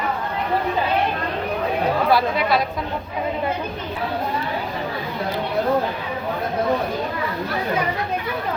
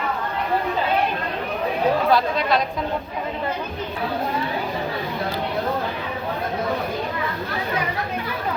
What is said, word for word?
বাচ্চাদের কালেকশন করতে হবে দেখো।